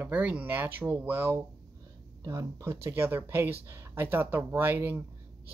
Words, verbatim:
A very natural, well done, put together pace. I thought the writing